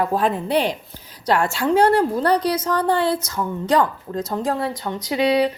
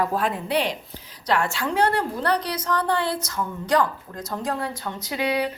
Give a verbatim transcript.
라고 하는데, 자, 장면은 문학에서 하나의 정경, 우리 정경은 정치를